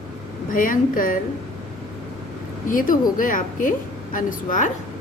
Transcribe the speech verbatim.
भयंकर। ये तो हो गए आपके अनुस्वार